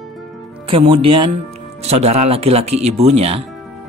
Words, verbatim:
Kemudian saudara laki-laki ibunya